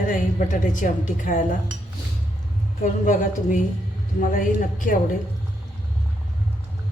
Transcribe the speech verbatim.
ही बटाट्याची आमटी खायला करून बघा तुम्ही, तुम्हालाही नक्की आवडेल.